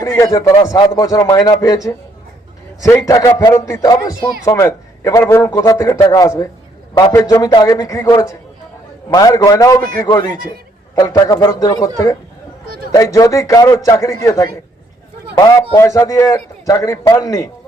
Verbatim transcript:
গেছে তারা সাত বছর মাইনা পেয়েছে, সেই টাকা ফেরত দিতে হবে সুদ সমেত। এবার বলুন কোথা থেকে টাকা আসবে? বাপের জমিতে আগে বিক্রি করেছে, মায়ের গয়নাও বিক্রি করে দিয়েছে, তাহলে টাকা ফেরত দেবে কোথেকে? তাই যদি কারো চাকরি গিয়ে থাকে বা পয়সা দিয়ে চাকরি পাননি,